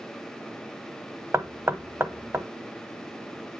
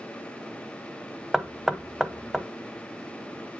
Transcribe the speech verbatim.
(no speech)